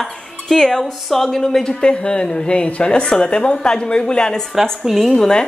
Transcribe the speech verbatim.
que é o Sogno Mediterrâneo, gente. Olha só, dá até vontade de mergulhar nesse frasco lindo, né?